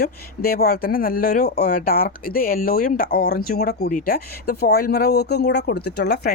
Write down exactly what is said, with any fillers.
ഇതേപോലെ തന്നെ നല്ലൊരു ഡാർക്ക് ഇത് യെല്ലോയും ഓറഞ്ചും കൂടെ കൂടിയിട്ട് ഇത് ഫോയിൽ മിറർ വർക്കും കൂടെ കൊടുത്തിട്ടുള്ള